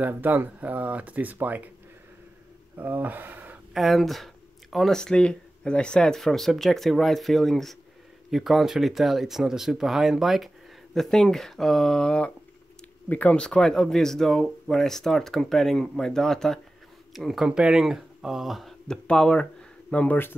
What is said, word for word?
I've done uh, to this bike. Uh, and honestly, as I said, from subjective ride feelings, you can't really tell it's not a super high-end bike. The thing uh, becomes quite obvious though when I start comparing my data and comparing uh, the power numbers to